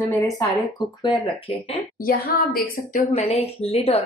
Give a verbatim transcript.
मेरे सारे कुकवेयर रखे हैं। यहाँ आप देख सकते हो मैंने एक लिड और